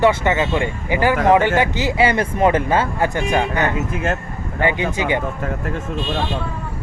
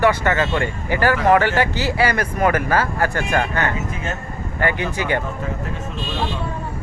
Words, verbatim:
দশ টাকা করে। এটার মডেলটা কি এম এস মডেল না? আচ্ছা আচ্ছা, হ্যাঁ এক ইঞ্চি গ্যাপ, এক ইঞ্চি গ্যাপ দশ টাকা থেকে শুরু করে